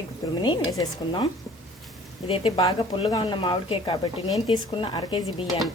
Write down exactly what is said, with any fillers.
తురుముని వేసేసుకుందాం. ఇదైతే బాగా పుల్లగా ఉన్న మామిడికాయ కాబట్టి నేను తీసుకున్న అర కేజీ బియ్యానికి